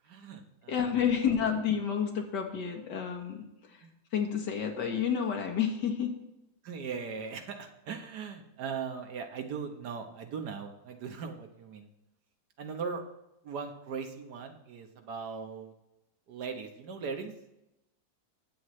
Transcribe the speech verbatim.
Yeah, maybe not the most appropriate um thing to say it, but you know what I mean. Yeah, yeah, yeah. uh, yeah, I do know. I do now. I do know what you mean. Another one crazy one is about ladies. You know ladies?